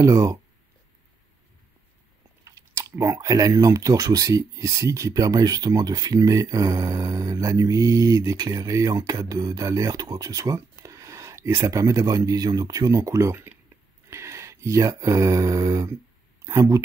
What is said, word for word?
Alors, bon, elle a une lampe torche aussi ici qui permet justement de filmer euh, la nuit, d'éclairer en cas d'alerte ou quoi que ce soit. Et ça permet d'avoir une vision nocturne en couleur. Il y a euh, un bouton